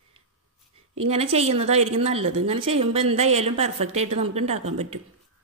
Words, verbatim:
ഇങ്ങനെ ചെയ്യുന്നതായിരിക്കും നല്ലത്. ഇങ്ങനെ ചെയ്യുമ്പോൾ എന്തായാലും പെർഫെക്റ്റ് ആയിട്ട് നമുക്ക് ഉണ്ടാക്കാൻ പറ്റും.